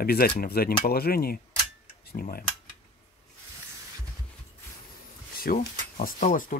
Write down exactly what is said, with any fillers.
Обязательно в заднем положении. Снимаем. Все, осталось только